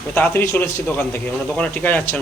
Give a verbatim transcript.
আমি তাড়াতাড়ি চলে এসেছি দোকান থেকে, মানে দোকানে টিকা যাচ্ছে না।